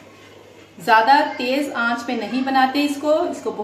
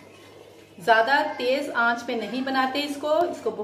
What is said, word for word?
ज़्यादा तेज़ आंच पे नहीं बनाते इसको इसको